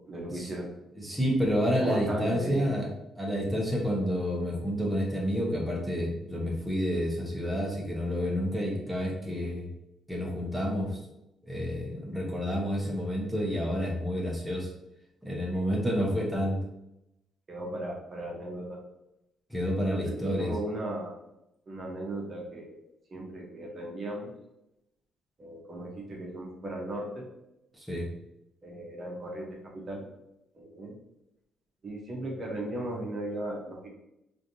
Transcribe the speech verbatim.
de lo que hicieron. Sí, pero ahora a la Bastante. distancia, a la distancia cuando me junto con este amigo, que aparte yo me fui de esa ciudad, así que no lo veo nunca, y cada vez que, que nos juntamos, eh, recordamos ese momento y ahora es muy gracioso. En el momento no fue tanto, Quedó para, para la anécdota. quedó para la Yo, te- yo historia. tengo una, una anécdota que siempre que rendíamos, eh, como dijiste que yo me fui para el norte, Sí, eh, era en Corrientes Capital, eh, y siempre que rendíamos y no iba, nos